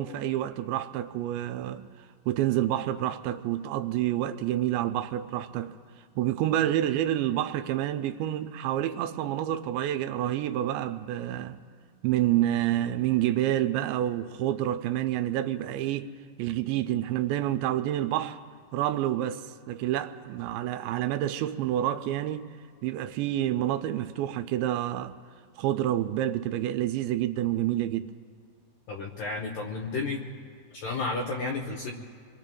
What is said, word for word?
في اي وقت براحتك و... وتنزل بحر براحتك وتقضي وقت جميل على البحر براحتك. وبيكون بقى غير غير البحر كمان بيكون حواليك اصلا مناظر طبيعية جا- رهيبة بقى ب... من من جبال بقى وخضرة كمان. يعني ده بيبقى ايه الجديد، ان احنا دايما متعودين البحر رمل وبس، لكن لا، على على مدى الشوف من وراك يعني بيبقى في مناطق مفتوحة كده، خضرة وجبال، بتبقى جا- لذيذة جدا وجميلة جدا. طب انت يعني طمنتني، عشان انا عادة يعني في الصيف